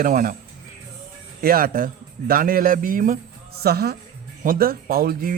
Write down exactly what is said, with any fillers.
වෙනවා නම් එයාට ධනය ලැබීම සහ හොඳ පෞල් ජීවිතයක්